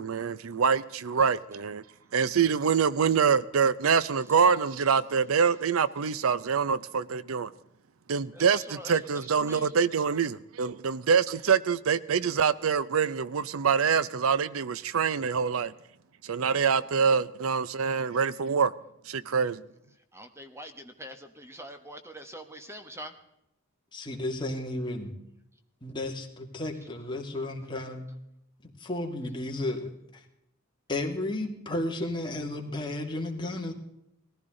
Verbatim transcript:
man. If you white, you're right, man. And see that when the when the, the National Guard and them get out there, they don't, they not police officers. They don't know what the fuck they doing. Them desk detectives don't know what they doing either. Them, them desk detectives, they, they just out there ready to whoop somebody's ass because all they did was train their whole life. So now they out there, you know what I'm saying, ready for war. Shit crazy. I don't think white getting the pass up there. You saw that boy throw that Subway sandwich, huh? See, this ain't even desk detectives. That's what I'm trying to inform you. These are every person that has a badge and a gun